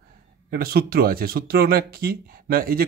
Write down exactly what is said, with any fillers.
একটা সূত্র আছে। সূত্র না কি না, এই যে